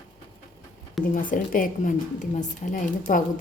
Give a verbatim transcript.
മന്തി masala pack മന്തി മസാല അതിന് പകുതി